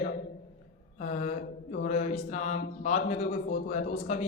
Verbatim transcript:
और इस तरह बाद में अगर कोई फौत हुआ है तो उसका भी